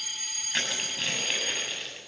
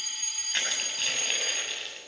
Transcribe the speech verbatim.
(no speech)